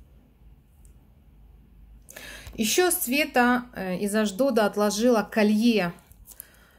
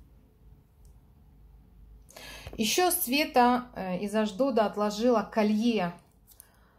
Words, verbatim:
Еще Света из Аждода отложила колье